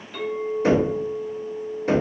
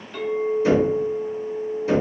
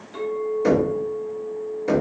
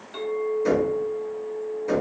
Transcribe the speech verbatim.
(no speech)